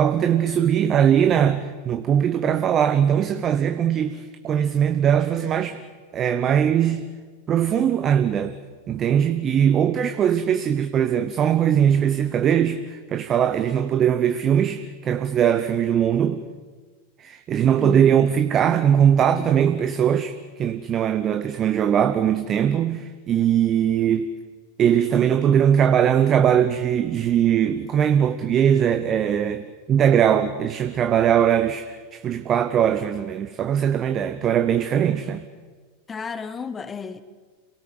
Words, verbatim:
tendo que subir ali na, no púlpito para falar. Então isso fazia com que o conhecimento delas fosse mais, é, mais profundo ainda, entende? E outras coisas específicas, por exemplo, só uma coisinha específica deles, para te falar, eles não poderiam ver filmes que eram considerados filmes do mundo, eles não poderiam ficar em contato também com pessoas que, que não eram da Testemunha de Jeová por muito tempo, e eles também não poderiam trabalhar no trabalho de, de como é em português, é, é integral. Eles tinham que trabalhar horários tipo de quatro horas mais ou menos, só pra você ter uma ideia. Então era bem diferente, né? Caramba, é.